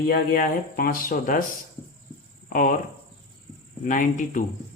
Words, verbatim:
दिया गया है पाँच सौ दस और बानवे।